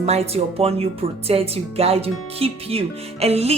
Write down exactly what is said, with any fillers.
mighty upon you, protect you, guide you, keep you, and lead